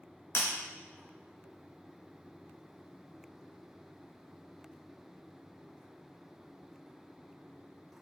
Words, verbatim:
(no speech)